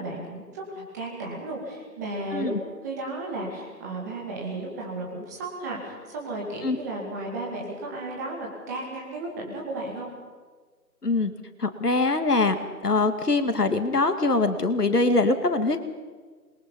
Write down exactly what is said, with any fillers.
bạn cũng rất là can đảm luôn. Mà lúc Ừm. khi đó là, ờ, ba mẹ thì lúc đầu là cũng sốc ha, xong rồi, kiểu Ừm. như là, ngoài ba mẹ thì có ai đó mà can ngăn cái quyết định đó của bạn hông? Ừm, thật ra á là, ờ, khi mà thời điểm đó khi mà mình chuẩn bị đi là lúc đó mình huyết